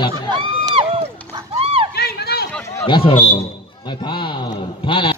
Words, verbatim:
Gasol, my foul, Pala.